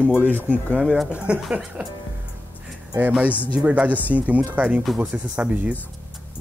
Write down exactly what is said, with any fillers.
molejo com câmera. É, mas de verdade assim, tenho muito carinho por você, você sabe disso.